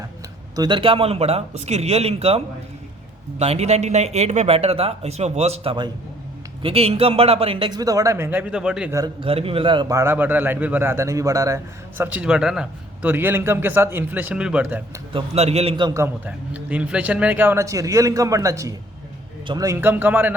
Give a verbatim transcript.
तो इधर क्या मालूम पड़ा, उसकी real income nineteen ninety eight में बेटर था, इसमें वर्स्ट था भाई, क्योंकि इनकम बढ़ा पर इंडेक्स भी तो बढ़ा है, महंगाई भी तो बढ़ रही है, घर घर भी मिल रहा है, भाड़ा बढ़ रहा है, लाइट बिल बढ़ रहा है, आदानी भी बढ़ा रहा है, सब चीज़ बढ़ रहा है ना। तो रियल इनकम के साथ इन्फ्लेशन भी बढ़ता है, तो अपना रियल इनकम कम होता है। तो इन्फ्लेशन में क्या होना चाहिए, रियल इनकम बढ़ना चाहिए। जो हम लोग इनकम कमा रहे हैं